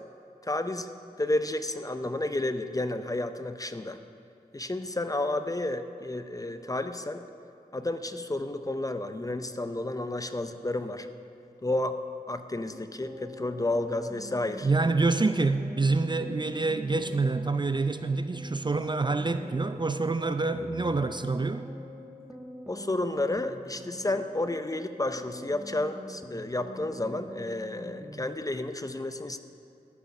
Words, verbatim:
taviz de vereceksin anlamına gelebilir genel hayatın akışında. E şimdi sen A A B'ye e, e, talipsen adam için sorunlu konular var. Yunanistan'da olan anlaşmazlıklarım var. Doğu Akdeniz'deki petrol, doğalgaz vesaire. Yani diyorsun ki bizim de üyeliğe geçmeden, tam üyeliğe geçmeden şu sorunları hallet diyor. O sorunları da ne olarak sıralıyor? O sorunları işte sen oraya üyelik başvurusu yapacağın, yaptığın zaman e, kendi lehine çözülmesini